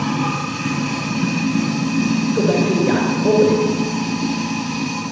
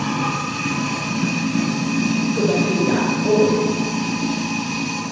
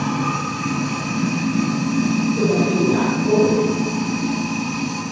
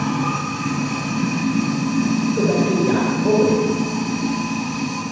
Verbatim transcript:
Tetapi ya pun